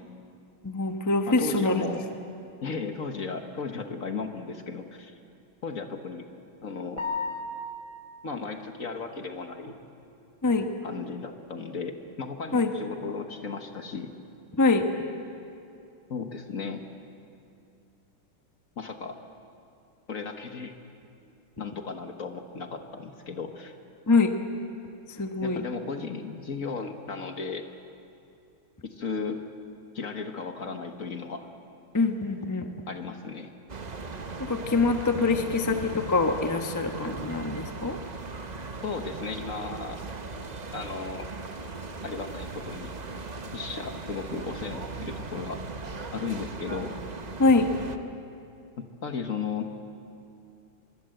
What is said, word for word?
もうプロフェッショナルです。いえいえ、当時は、当時はというか今もですけど、当時は特に、その、まあ、毎月やるわけでもない感じだったので、まあ、他にも仕事をしてましたし、はい。そうですね。まさか、それだけで、なんとかなるとは思ってなかったんですけど、はい。すごい。でも個人事業なので、いつ切られるかわからないというのはありますね。なんか決まった取引先とかいらっしゃる感じなんですか？そうですね、今、あの、ありがたいことに、一社すごくお世話をするところがあるんですけど、はい。やっぱりその、